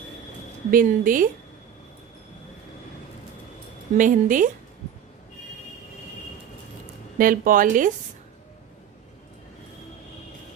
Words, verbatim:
bindi, mehndi, nail polish,